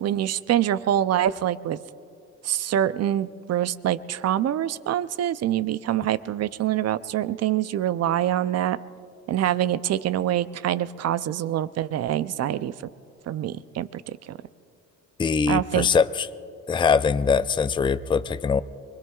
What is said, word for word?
when you spend your whole life like with certain like trauma responses and you become hypervigilant about certain things, you rely on that, and having it taken away kind of causes a little bit of anxiety for, for me in particular. The perception, having that sensory input taken away.